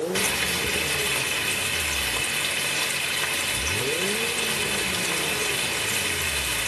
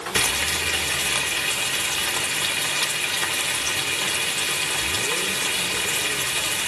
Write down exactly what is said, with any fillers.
(no speech)